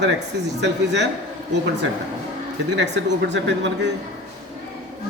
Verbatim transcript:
X is itself is an open set. ఎందుకంటే X set open set అయితే మనకి